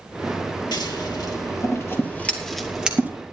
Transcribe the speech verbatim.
(no speech)